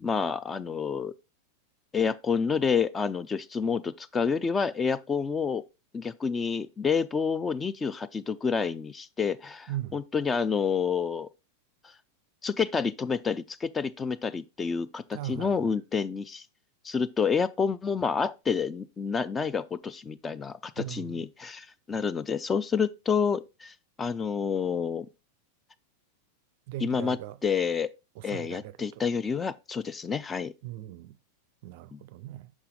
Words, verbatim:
まあ、あの、エアコンのれあの、除湿モード使うよりは、エアコンを逆に冷房をにじゅうはちどぐらいにして、うん。本当にあの、つけたり止めたり、つけたり止めたりっていうあ、形はいはい。の運転にしすると、エアコンもまああってなないが如しみたいなうん。形になるので、そうすると、あの、電気今ま代がで、え抑えらーやっていたれると。よりは、そうですね、はい。うん。なるほどね。